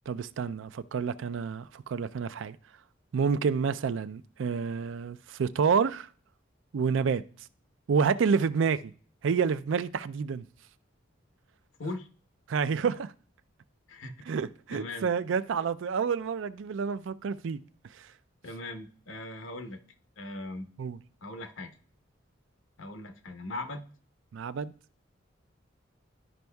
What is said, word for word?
طب استنى افكر لك انا افكر لك انا في حاجة. ممكن مثلا آه، فطار ونبات. وهات اللي في دماغي، هي اللي في دماغي تحديدا. فول. ايوه. س- تمام. جت على طول اول مرة تجيب اللي انا بفكر فيه. تمام، أه هقول لك أه قول. هقول لك حاجة هقول لك حاجة معبد. معبد.